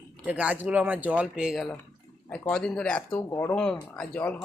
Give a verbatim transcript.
যে গাছগুলো আমার জল পেয়ে গেল। আর কদিন ধরে এত গরম আর জল